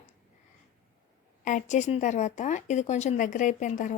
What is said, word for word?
add చేసిన తర్వాత ఇది కొంచెం దగ్గర అయిపోయిన తర్వాత